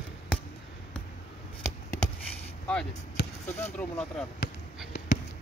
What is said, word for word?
Haideți, să dăm drumul la treabă.